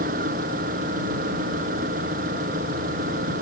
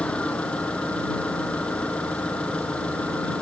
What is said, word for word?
(no speech)